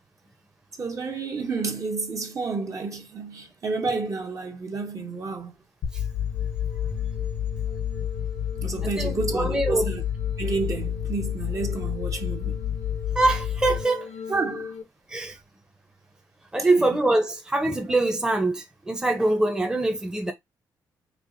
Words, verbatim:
So it's very it's it's fun. Like I remember it now. Like we laughing. Wow. Or I sometimes you think go to other mommy will person begging them, please now let's come and watch movie. I think for me was having to play with sand inside Gongoni. I don't know if you did that.